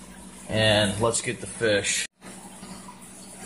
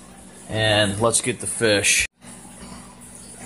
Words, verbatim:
And let's get the fish.